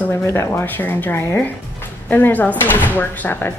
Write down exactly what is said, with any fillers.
deliver that washer and dryer. Then there's also this workshop. I've